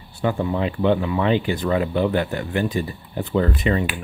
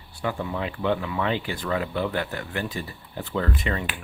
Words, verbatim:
It's not the mic button. The mic is right above that, that vented. That's where it's hearing the